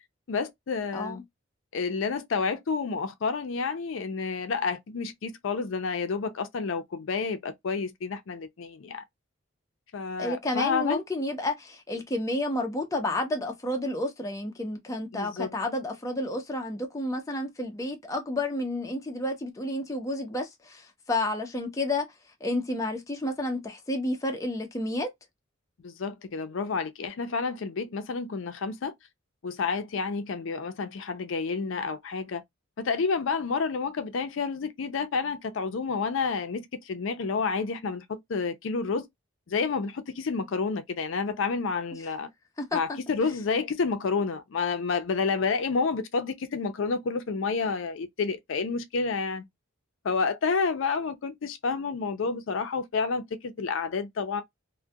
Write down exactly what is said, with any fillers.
بس آه. اللي أنا استوعبته مؤخرًا يعني إن لأ، أكيد مش كيس خالص، ده أنا يا دوبك أصلًا لو كوباية يبقى كويس لينا إحنا الاتنين يعني. ف آآ كمان فعملت ممكن يبقى الكمية مربوطة بعدد أفراد الأسرة، يمكن كانت بالضبط. كانت عدد أفراد الأسرة عندكم مثلًا في البيت أكبر من أنتِ دلوقتي بتقولي أنتِ وجوزِك بس، فعلشان كده أنتِ ما عرفتيش مثلًا تحسبي فرق الكميات؟ بالضبط كده، برافو عليكِ. إحنا فعلًا في البيت مثلًا كنا خمسة وساعات يعني كان بيبقى مثلًا في حد جاي لنا أو حاجة، فتقريبًا بقى المَرّة اللي ماما كانت بتعمل فيها رُز كتير ده فعلًا كانت عزومة وأنا مسكت في دماغي اللي هو عادي إحنا بنحط كيلو الرز زي ما بنحط كيس المكرونة كده، يعني أنا باتعامل مع ال مع كيس الرز زي كيس المكرونة، ما ما بدل بالاقي ماما بتفضّي كيس المكرونة كلّه في المَيّة يتسلق، فإيه المشكلة يعني؟ فوقتها بقى ما كنتش فاهمة الموضوع بصراحة، وفعلًا فكرة الأعداد طبعًا